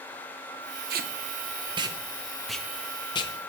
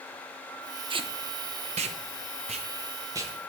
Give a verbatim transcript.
(no speech)